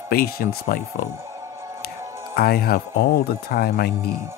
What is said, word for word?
Patience, my foe. I have all the time I need